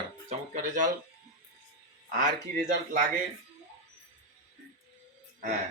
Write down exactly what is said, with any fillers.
চমৎকার রেজাল্ট। আর কি রেজাল্ট লাগে? হ্যাঁ